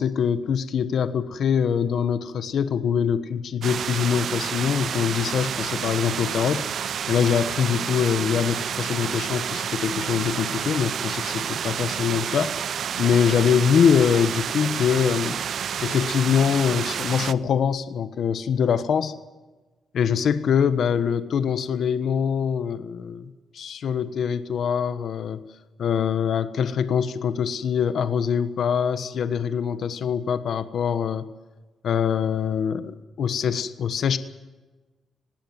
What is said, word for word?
c'est que tout ce qui était à peu près euh, dans notre assiette, on pouvait le cultiver plus ou moins facilement. Et quand je dis ça, je pensais par exemple aux carottes. Et là, j'ai appris du coup, euh, via notre précédent échange, que c'était quelque chose de compliqué, mais je pensais que c'était pas forcément le cas. Mais j'avais vu euh, du coup que, euh, effectivement, euh, moi je suis en Provence, donc euh, sud de la France, et je sais que bah, le taux d'ensoleillement euh, sur le territoire, euh, Euh, à quelle fréquence tu comptes aussi euh, arroser ou pas, s'il y a des réglementations ou pas par rapport euh, euh, aux, sèches, aux sèches